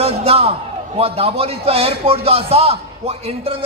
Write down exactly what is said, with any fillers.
ना वो दाबोलीचो एअरपोर्ट जो आसा वो इंटरनॅशनल